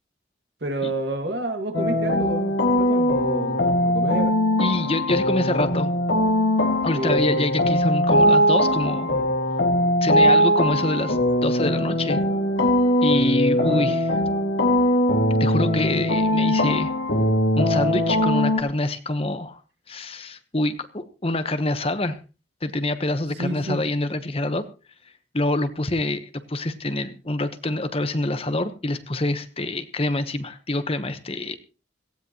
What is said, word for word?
Y, Pero, ah, ¿vos comiste algo, Gastón? ¿O estás por comer? y yo, yo sí comí hace rato. Ahorita ya, ya, ya aquí son como las dos, como cené algo como eso de las doce de la noche. Y, uy, te juro que me hice un sándwich con una carne así como, uy, co- una carne asada. Te tenía pedazos de Sí, carne asada ahí sí. en el refrigerador. Lo, lo puse, lo puse este en el- un ratito en- otra vez en el asador y les puse este crema encima. Digo crema, este